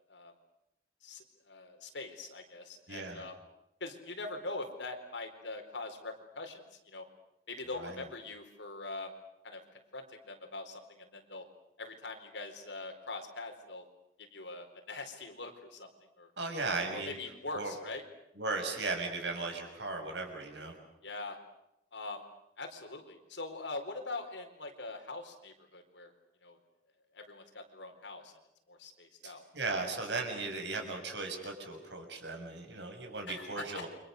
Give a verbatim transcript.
um, s- uh, space, I guess, and Yeah. because you never know if that might uh, cause repercussions. You know, maybe they'll Right. remember you for um, kind of confronting them about something, and then they'll every time you guys uh, cross paths, they'll give you a, a nasty look or something, or Oh, yeah, I or mean, maybe worse, or right? worse, yeah, maybe vandalize your car or whatever, you know? Yeah, um, absolutely. So, uh, what about in like a house neighborhood where you know everyone's got their own house and it's more spaced out? Yeah, so then you you have no choice but to approach them, and, you know, you wanna be cordial